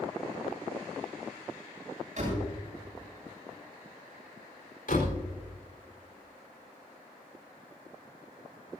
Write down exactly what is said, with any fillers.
(no speech)